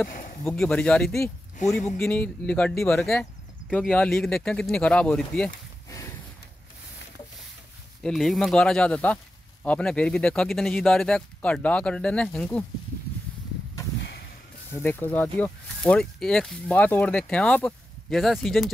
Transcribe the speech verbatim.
बुग्गी भरी जा रही थी, पूरी बुग्गी नहीं लिकाडी भर के, क्योंकि यहाँ लीक देखें कितनी ख़राब हो रही थी। ये लीक में गारा ज़्यादा था, आपने फिर भी देखा कितनी चीज़ आ रही था कड्डा कड्डे ने इनको देखो साथियों। और एक बात और देखें आप, जैसा सीजन